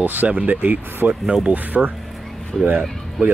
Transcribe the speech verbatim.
Seven to eight foot noble fir. Look at that. Look at